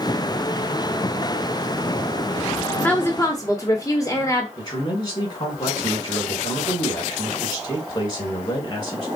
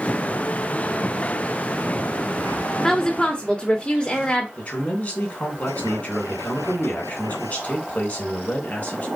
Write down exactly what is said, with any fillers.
How is it possible to refuse anad... The tremendously complex nature of the chemical reactions which take place in the lead-acid